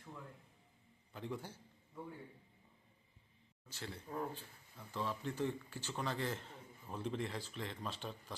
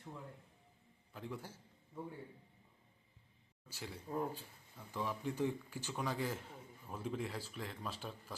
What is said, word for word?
বাড়ি কোথায়? ছেলে। তো আপনি তো কিছুক্ষণ আগে হলদিবাড়ি হাই স্কুলে হেডমাস্টার,